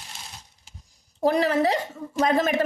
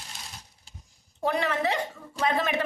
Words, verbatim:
ஒன்று வந்து வர்க்கம் எடுத்தோம்